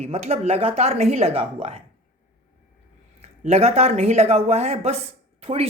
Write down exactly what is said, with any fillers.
मतलब लगातार नहीं लगा हुआ है, लगातार नहीं लगा हुआ है, बस थोड़ी